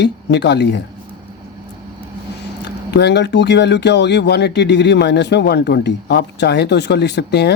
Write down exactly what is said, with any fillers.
निकाली है। तो एंगल टू की वैल्यू क्या होगी, वन एट्टी डिग्री माइनस में वन ट्वेंटी। आप चाहें तो इसको लिख सकते हैं